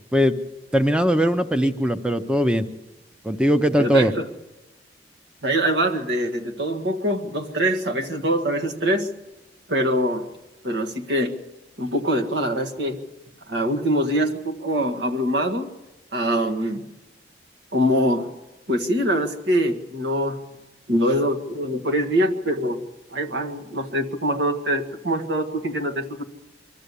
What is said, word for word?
Pues terminado de ver una película, pero todo bien. Contigo, ¿qué tal todo? Perfecto. Ahí, ahí va, de, de, de todo un poco, dos, tres, a veces dos, a veces tres, pero, pero así que un poco de todo. La verdad es que a últimos días un poco abrumado, um, como, pues sí, la verdad es que no, no es los, los mejores días, pero ahí va, no sé, ¿tú cómo has estado, cómo has estado tú sintiendo estos